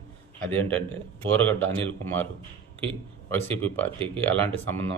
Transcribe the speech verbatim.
అదేంటంటే ఊరగడ్డ అనిల్ కుమార్కి వైసీపీ పార్టీకి ఎలాంటి సంబంధం